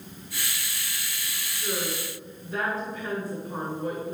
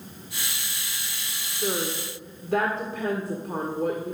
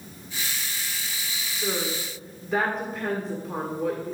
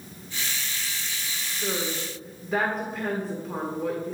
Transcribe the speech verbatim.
Sure, that depends upon what you